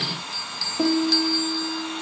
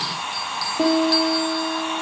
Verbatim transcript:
(no speech)